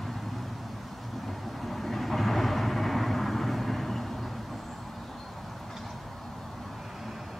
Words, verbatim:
(no speech)